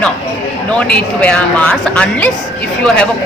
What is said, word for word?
No, no need to wear a mask unless if you have a